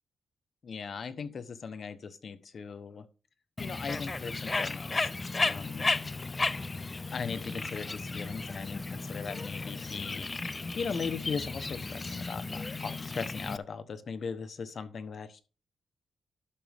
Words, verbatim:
Yeah, I think this is something I just need to you know, I think first and foremost, um I need to consider his feelings, and I need to consider that maybe he you know, maybe he is also stressing about that uh, stressing out about this. Maybe this is something that h